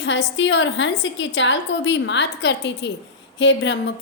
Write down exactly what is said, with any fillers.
हस्ती और हंस की चाल को भी मात करती थी। हे ब्रह्म